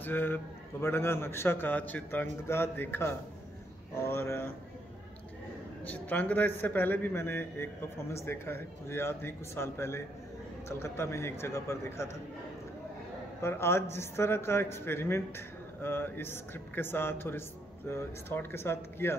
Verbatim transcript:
बबड़ंगा नक्शा का चित्रांग का देखा और चित्रांग का इससे पहले भी मैंने एक परफॉर्मेंस देखा है, मुझे याद नहीं, कुछ साल पहले कलकत्ता में ही एक जगह पर देखा था। पर आज जिस तरह का एक्सपेरिमेंट इस स्क्रिप्ट के साथ और इस इस थॉट के साथ किया